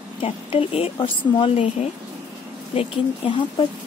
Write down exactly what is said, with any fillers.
capital A और small ए है, लेकिन यहाँ पर